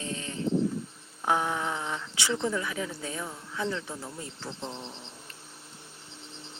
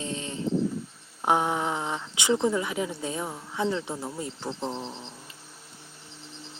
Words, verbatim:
아, 출근을 하려는데요. 하늘도 너무 이쁘고